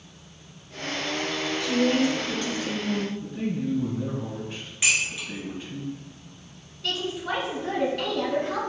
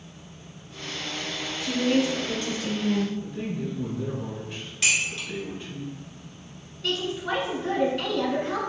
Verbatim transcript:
Today's interesting one. The thing is, when they're orange, they were too. They taste twice as good as any other color.